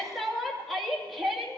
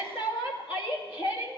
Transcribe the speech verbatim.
Someone, are you kidding me?